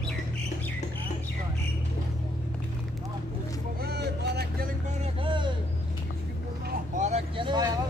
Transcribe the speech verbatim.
Barak gelin barak hey. Barak gelin.